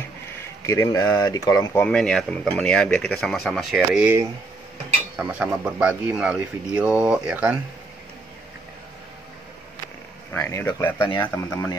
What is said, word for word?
kirim uh, di kolom komen ya teman-teman ya, biar kita sama-sama sharing, sama-sama berbagi melalui video ya kan. Nah ini udah kelihatan ya teman-teman ya.